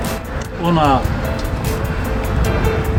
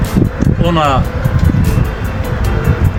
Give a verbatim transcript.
ona